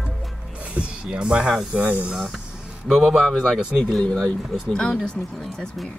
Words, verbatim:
Yeah, I might have to, I ain't gonna lie. But what about if it's like a sneaky link? Like a sneaky I don't link? do sneaky links, that's weird.